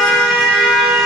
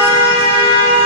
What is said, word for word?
(no speech)